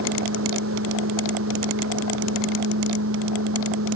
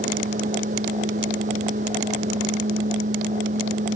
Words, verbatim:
(no speech)